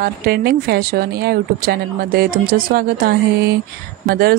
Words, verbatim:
Trending fashion या YouTube चॅनलमध्ये तुमचं स्वागत आहे. मदर्स